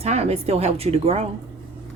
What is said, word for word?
time. It still helped you to grow.